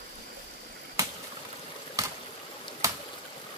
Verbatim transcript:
(no speech)